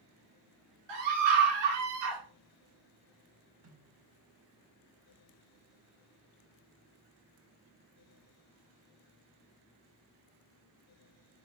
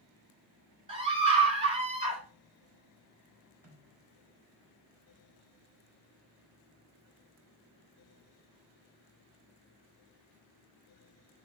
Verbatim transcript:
(no speech)